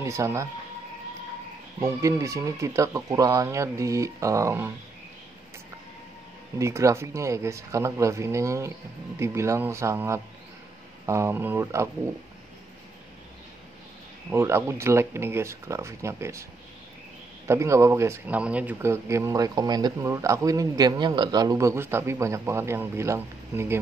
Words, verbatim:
di sana. Mungkin di sini kita kekurangannya di um, di grafiknya ya guys, karena grafiknya ini dibilang sangat uh, menurut aku menurut aku jelek ini guys grafiknya guys. Tapi nggak apa-apa guys, namanya juga game recommended. Menurut aku ini gamenya nggak terlalu bagus, tapi banyak banget yang bilang ini game